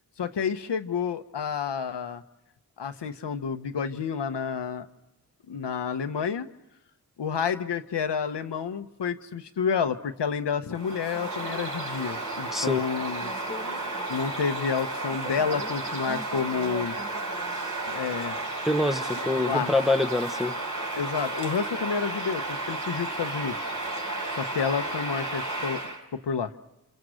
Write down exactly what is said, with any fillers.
Só que aí chegou a, a ascensão do Bigodinho lá na, na Alemanha. O Heidegger, que era alemão, foi que substituiu ela, porque além dela ser mulher, ela também era judia. Então, Sim. não teve a opção dela continuar como... É, filósofo, com, com o trabalho dela, assim. Exato. O Russell também era judeu, porque ele fugiu dos Estados Unidos. Só que ela foi morta e ficou, ficou por lá.